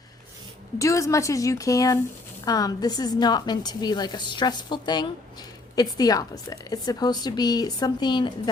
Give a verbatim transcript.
do as much as you can. Um, this is not meant to be like a stressful thing. It's the opposite. It's supposed to be something that